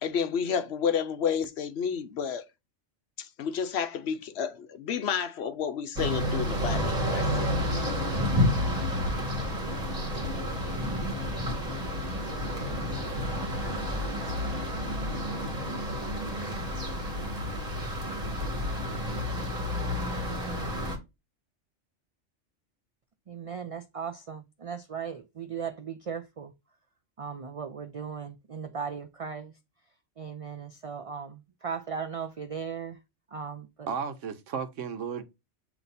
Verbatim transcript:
and then we help in whatever ways they need. But we just have to be uh, be mindful of what we say and do in the body of Christ. Amen. That's awesome. And that's right. We do have to be careful um, of what we're doing in the body of Christ. Amen. And so, um, Prophet, I don't know if you're there. Um, but I was just talking, Lord.